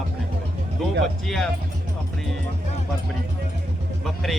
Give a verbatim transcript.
ਆਪਣੇ ਦੋ ਬੱਚੇ ਆ ਆਪਣੇ ਬਰਬਰੀ ਬੱਕਰੇ